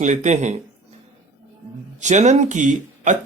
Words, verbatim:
लेते हैं। जनन की